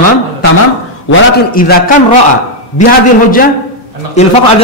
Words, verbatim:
Tamam, tamam. Walakin idza kan ra'a bihadhil hujjah ilfaq